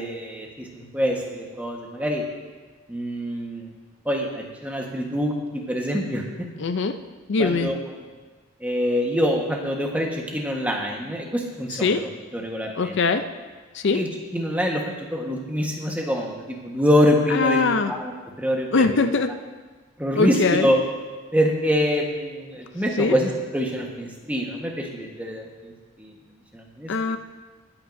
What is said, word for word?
Sì, su queste cose, magari, mhmm, poi, ehm, ci sono altri trucchi, per esempio Mh-mh. Dimmi. quando ehm, io quando devo fare il check-in online, e questo funziona, lo Sì. faccio Okay. regolarmente, il Sì. check-in online lo faccio proprio all'ultimissimo secondo, tipo due ore prima Ah. dell'imbarco, tre ore prima dell'imbarco, corro il Okay. rischio perché, mhmm, mi metto quasi Sì. sempre vicino al finestrino, a me piace leggere dal finestrino, vicino al finestrino. Ah.